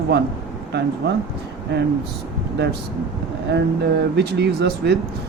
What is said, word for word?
one times one, and that's and uh, which leaves us with